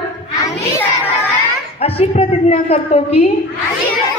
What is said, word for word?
आम्ही सर्वजण अशी प्रतिज्ञा करतो की